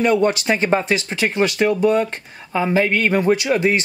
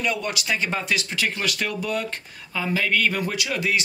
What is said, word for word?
Know what you think about this particular steelbook, um, maybe even which of these